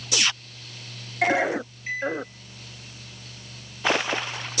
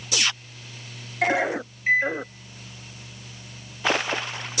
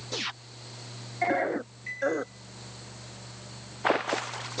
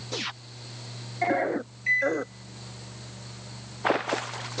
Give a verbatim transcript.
(no speech)